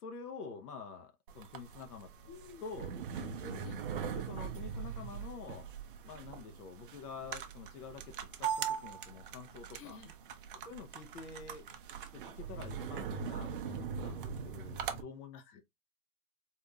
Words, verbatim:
それをまあそのテニス仲間とそのテニス仲間のまあなんでしょう、僕がその違うラケット使った時のその感想とかそういうのを聞いていけたら一番いいかなと思います。どう思います？